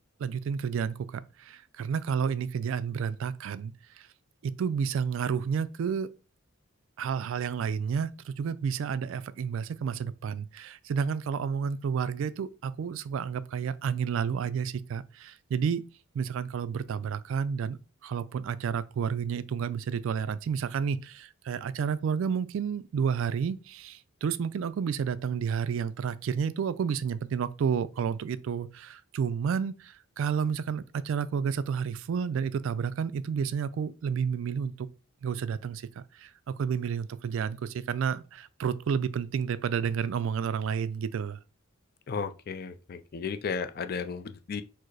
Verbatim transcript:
lanjutin kerjaanku, Kak. Karena kalau ini kerjaan berantakan, itu bisa ngaruhnya ke hal-hal yang lainnya, terus juga bisa ada efek imbasnya ke masa depan. Sedangkan kalau omongan keluarga itu aku suka anggap kayak angin lalu aja sih, Kak. Jadi misalkan kalau bertabrakan dan kalaupun acara keluarganya itu nggak bisa ditoleransi, misalkan nih, kayak acara keluarga mungkin dua hari, terus mungkin aku bisa datang di hari yang terakhirnya itu aku bisa nyempetin waktu kalau untuk itu. Cuman kalau misalkan acara keluarga satu hari full dan itu tabrakan, itu biasanya aku lebih memilih untuk nggak usah datang sih, Kak. Aku lebih milih untuk kerjaanku sih, karena perutku lebih penting daripada dengerin omongan orang lain gitu. Oke oke oke. Jadi kayak ada yang ber di